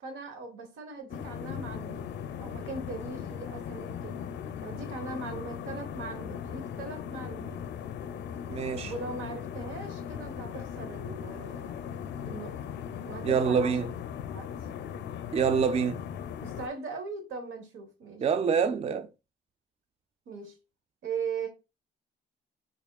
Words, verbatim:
فانا بس انا هديك عنها معلومات، او مكان تاريخي مثلا كده هديك عنها معلومات، ثلاث معلومات ليك، ثلاث معلومات ماشي، ولو ما عرفتهاش كده انت هتخسر النقطة. يلا بينا يلا بينا. مستعد قوي؟ طب ما نشوف. ماشي يلا يلا يلا. ماشي. إيه